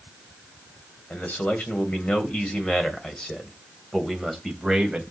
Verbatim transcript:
"And the selection will be no easy matter," I said, "but we must be brave and